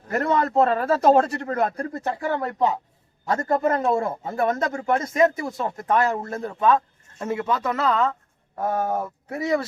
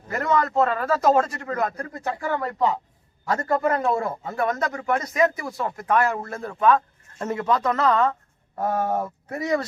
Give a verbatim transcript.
பெருமாள் போற ரதத்தை உடைச்சிட்டு போயிடுவா, திருப்பி சக்கரம் வைப்பா, அதுக்கப்புறம் அங்க வரும். அங்க வந்த பிற்பாடு சேர்த்தி உற்சவம் தாயார் உள்ள இருந்து இருப்பா. அன்னைக்கு பார்த்தோம்னா பெரிய